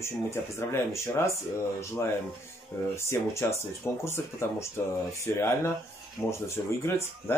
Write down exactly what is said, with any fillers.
В общем, мы тебя поздравляем еще раз, желаем всем участвовать в конкурсах, потому что все реально, можно все выиграть, да?